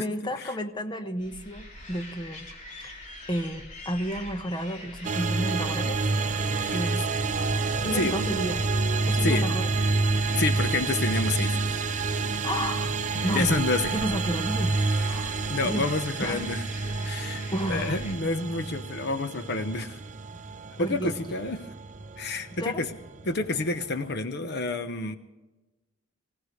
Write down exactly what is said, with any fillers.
Me estabas comentando al inicio de que eh, había mejorado los desempeños laborales. Y sí. Eso sí. Sí, porque antes teníamos seis. No, ya son doce. No, vamos mejorando. No, no es mucho, pero vamos mejorando. Otra cosita. Otra, cos, otra cosita que está mejorando. Um,